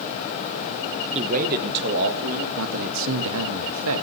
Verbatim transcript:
He waited until all three... Not that it seemed to have an effect.